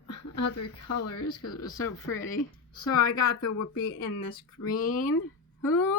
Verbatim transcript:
other colors because it was so pretty. So I got the Whoopi in this green. Who